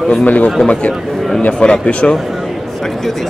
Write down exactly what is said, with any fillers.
Το δούμε λίγο ακόμα και μια φορά πίσω.